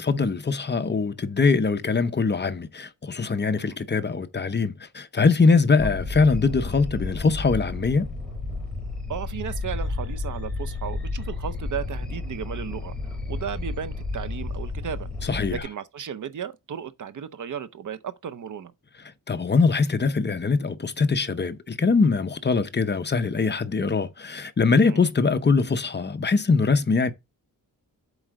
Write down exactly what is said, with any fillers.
تفضّل الفُصحى أو تتضايق لو الكلام كُلّه عامي، خصوصًا يعني في الكتابة أو التعليم، فهل في ناس بقى فعلًا ضد الخلط بين الفُصحى والعامية؟ آه، في ناس فعلا حريصة على الفصحى وبتشوف الخلط ده تهديد لجمال اللغة، وده بيبان في التعليم أو الكتابة. لكن صحيح. مع السوشيال ميديا طرق التعبير اتغيرت وبقت أكتر مرونة. طب هو أنا لاحظت ده في الإعلانات أو بوستات الشباب، الكلام مختلط كده وسهل لأي حد يقراه، لمّا ألاقي مم. بوست بقى كُلّه فُصحى باحس إنه رسمي يعني